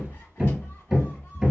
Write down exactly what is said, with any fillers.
(no speech)